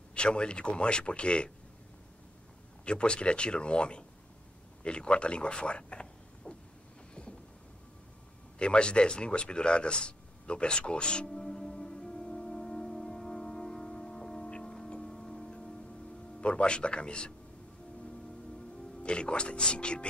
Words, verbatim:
Chamam ele de Comanche porque depois que ele atira no homem, ele corta a língua fora. Tem mais de dez línguas penduradas no pescoço. Por baixo da camisa. Ele gosta de sentir bem.